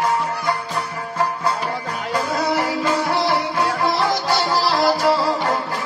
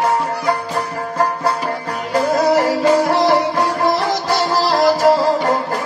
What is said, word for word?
(no speech)